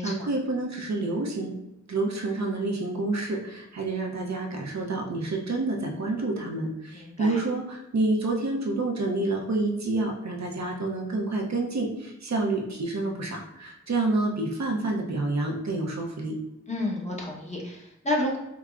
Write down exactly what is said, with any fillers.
反馈不能只是流行流程上的例行公事，还得让大家感受到你是真的在关注他们。比如明白。说，你昨天主动整理了会议纪要，让大家都能更快跟进，效率提升了不少。这样呢，比泛泛的表扬更有说服力。嗯，我同意。那如